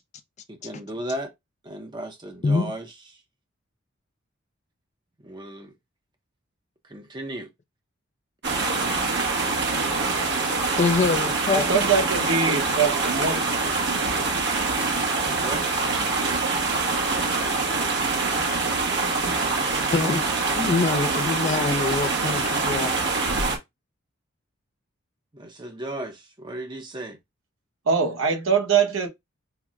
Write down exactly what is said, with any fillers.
You can do that, and Pastor Josh will continue. I thought that would be more. No, it would be now. Pastor Josh, what did he say? Oh, I thought that uh,